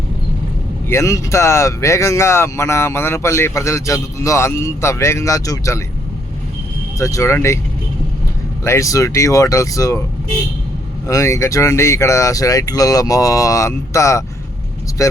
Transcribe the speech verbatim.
ఎంత వేగంగా మన మదనపల్లి ప్రజలు చెందుతుందో అంత వేగంగా చూపించాలి. సో చూడండి లైట్స్, టీ హోటల్స్, ఇంకా చూడండి ఇక్కడ రైట్లలో అంతా